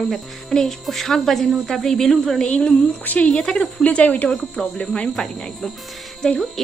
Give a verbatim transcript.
মানে শাঁখ বাজানো, তারপরে এই বেলুন ফোলানো, এইগুলো মুখ সে ইয়ে থাকে তো ফুলে যায়, ওইটা আমার খুব প্রবলেম হয়, আমি পারি না একদম। যাই হোক